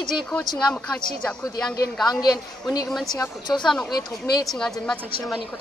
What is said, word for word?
Jeko chinga mukang chi ja khudi angen gangen uni gman chinga khuchosa nokne thokme chinga jinma chanchirmani